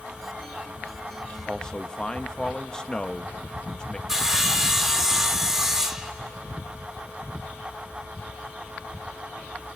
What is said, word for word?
Also fine falling snow, which makes